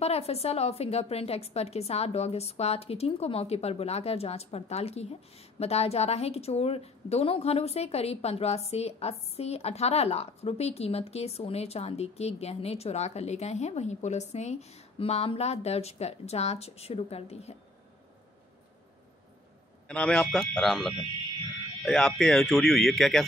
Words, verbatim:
पर एफएसएल और fingerprint expert के साथ डॉग स्क्वाड की टीम को मौके पर बुलाकर जांच पड़ताल की है। बताया जा रहा है कि चोर दोनों घरों से करीब पंद्रह से अस्सी अठारह लाख रुपए कीमत के सोने चांदी के गहने चुरा कर ले गए हैं। वहीं पुलिस ने मामला दर्ज कर जांच शुरू कर दी है। क्या नाम है आपका? राम लखन। आपके यहाँ चोरी हुई है, क्या क्या